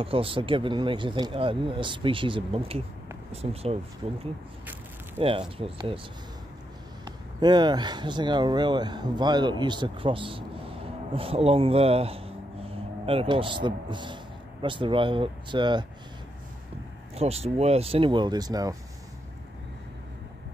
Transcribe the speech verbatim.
Of course, a gibbon makes you think, ah, isn't it a species of monkey? Some sort of monkey? Yeah, I suppose it is. Yeah, I just think how a railway viaduct used to cross along there. And of course, the rest of the viaduct uh, across to where Cineworld is now.